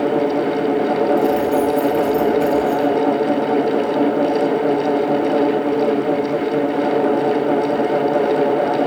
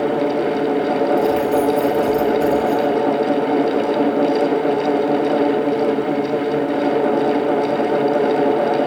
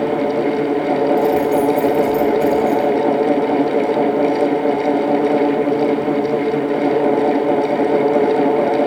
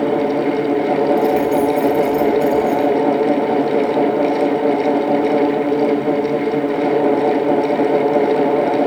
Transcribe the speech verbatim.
(no speech)